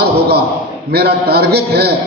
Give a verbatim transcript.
होगा। मेरा टारगेट है